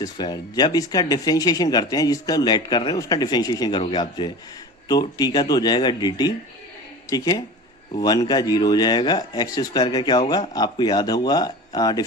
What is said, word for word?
square, जब इसका differentiation करते हैं, जिसका लेट कर रहे हो उसका डिफ्रेंशिएशन करोगे आप जो है, तो टी का तो हो जाएगा डी टी, ठीक है, वन का जीरो हो जाएगा, एक्स स्क्वायर का क्या होगा आपको याद होगा